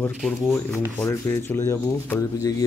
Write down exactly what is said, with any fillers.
ব্যবহার করব এবং পরের পেজে চলে যাব। পরের পেজে গিয়ে